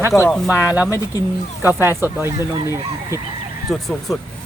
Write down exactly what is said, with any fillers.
ถ้าเกิดมาแล้วไม่ได้กินกาแฟสดดอยอินทนนท์นี่ผิดจุดสูงสุด